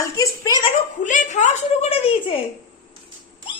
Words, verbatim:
কালকে স্প্রে দেখো খুলে খাওয়া শুরু করে দিয়েছে।